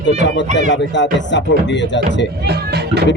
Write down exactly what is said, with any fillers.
চমৎকার ভাবে তাদের সাপোর্ট দিয়ে যাচ্ছে।